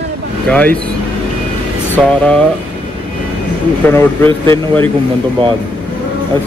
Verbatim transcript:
guys सारा Connaught place तीन बारी घूमन तो बाद